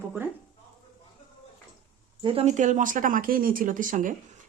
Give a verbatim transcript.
করে যেহেতু আমি তেল মশলাটা মাখিয়ে নিয়েছি লতির সঙ্গে,